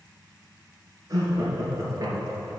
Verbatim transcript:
(no speech)